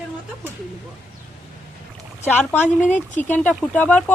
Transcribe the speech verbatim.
মতো ফুটিয়ে নেব। চার পাঁচ মিনিট চিকেনটা ফুটাবার পর